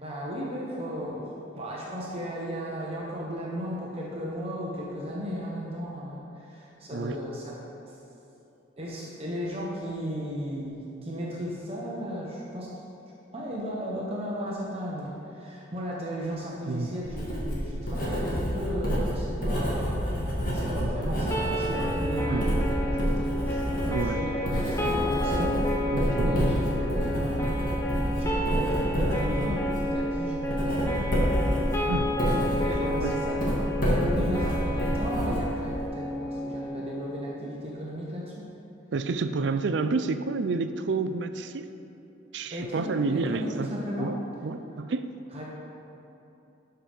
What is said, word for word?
Bah oui, oui, faut bah, je pense qu'il y a il y a il y a encore de l'avenant pour quelques mois ou quelques années, hein, maintenant, heu, ça Oui. de ça et c et les gens qui qui maîtrisent ça, là, je pense qu ouais, il doit il doit quand même avoir un certain avenir. Moi, l'intelligence Mmh. artificielle, j'y j'y travaille un petit peu, heu, c'est pas c'est pas vraiment ça, c'est Ouais. je veux dire, je peux pas Ouais. faire, heu, ce qu'elle me dit, mais j'ai fait des j'ai fait des trucs de trading petit à petit, j'ai pu Ouais. et heu, ça ça peut m'aider dans un premier temps et après peut-être voir si j'arrive à développer une activité économique là-dessus. Est-ce que tu pourrais me dire un peu c'est quoi un électromaticien? Je suis pas familier avec Électromécanique, tout ça. Ouais, simplement? ouais, OK. Ré